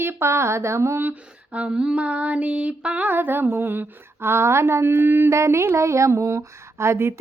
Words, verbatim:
పాదము అమ్మా నీ పాదము ఆనంద నిలయము అది